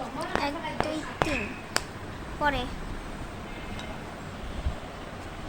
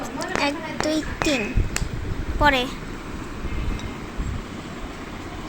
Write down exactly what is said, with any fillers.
এক দুই তিন পরে